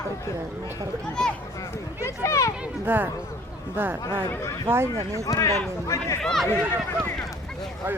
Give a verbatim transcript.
Да, да, Валя, Валя, не знаю,